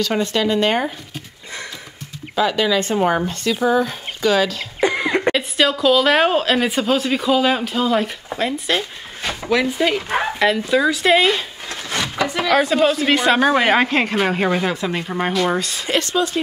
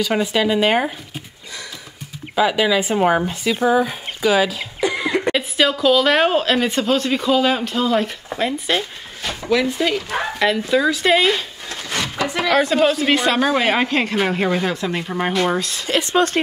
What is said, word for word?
Just want to stand in there. But they're nice and warm. Super good. It's still cold out, and it's supposed to be cold out until like Wednesday. Wednesday and Thursday are supposed to be summer. Wait, I can't come out here without something for my horse. It's supposed to be